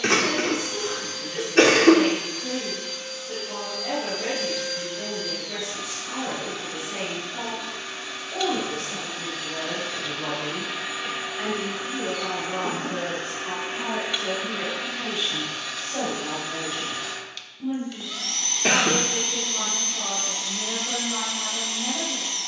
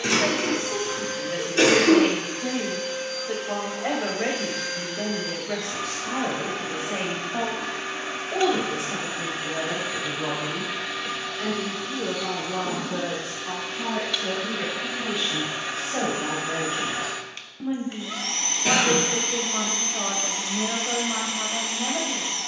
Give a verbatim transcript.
Their consistency lets me stay clean, but while ever ready to defend the aggressive sparrow for the same fault, all of the cycling bird for the robin, and in few of our wild birds are character and reputation so divergent. Human beings are perfectly qualified to miracle might have never been.